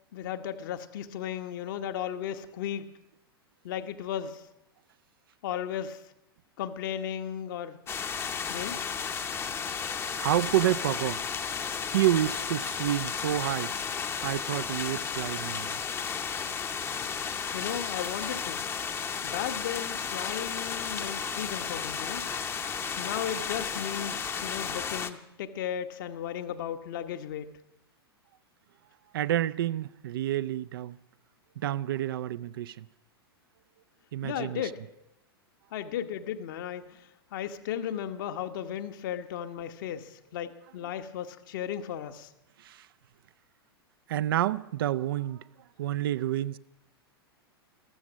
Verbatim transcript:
without that rusty swing, you know, that always squeaked like it was always complaining or you know, How could I forget? He used to swing so high, I thought he would fly me. you know I wanted to. Back then, flying meant freedom for me, you know. Now it just means, you know, booking tickets and worrying about luggage weight. Adulting really down downgraded our immigration Yeah, I did. imagination. I did. It did, man. I I still remember how the wind felt on my face, like life was cheering for us. And now the wind only ruins